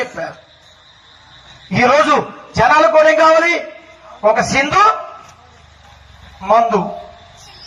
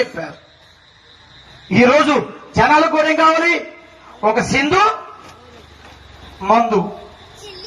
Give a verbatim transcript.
చెప్పారు. ఈరోజు జనాలకు కూడా ఏం కావాలి? ఒక సింధు మందు.